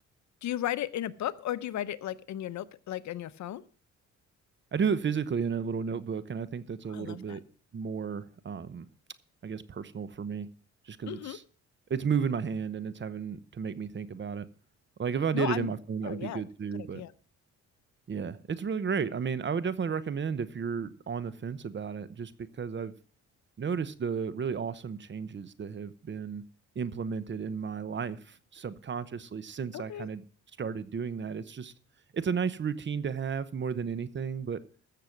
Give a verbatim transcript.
Do you write it in a book or do you write it, like, in your note like, in your phone? I do it physically in a little notebook, and I think that's a I little love that. bit more, um, I guess, personal for me just 'cause Mhm. it's it's moving my hand and it's having to make me think about it. Like, if I No, did it in I'm my phone, that sure, would be yeah, good that's a good too, but idea. yeah, it's really great. I mean, I would definitely recommend if you're on the fence about it just because I've noticed the really awesome changes that have been implemented in my life subconsciously since I Okay. kinda started doing that. It's just it's a nice routine to have more than anything, but